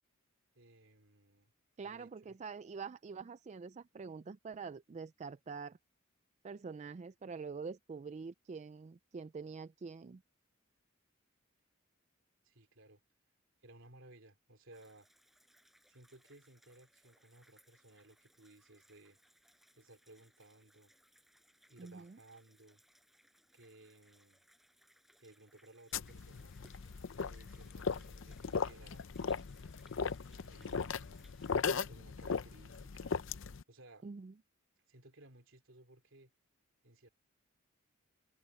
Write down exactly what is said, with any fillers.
Em, de Claro, porque hecho, sabes, ibas, ibas haciendo esas preguntas para descartar personajes, para luego descubrir quién, quién tenía quién. sí, claro, era una maravilla. O sea, siento que esa interacción con la otra persona, lo que tú dices de estar preguntando, ir Ujú. bajando, que, que de pronto para la otra persona eh, cierta persona se considera como eh, una persona preferida. O sea, Ujú. siento que era muy chistoso porque en cierta